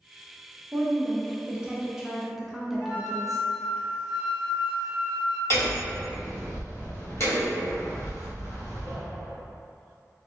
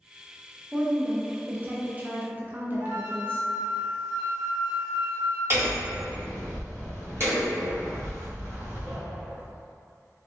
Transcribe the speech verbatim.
Warning them if intended child conduct please.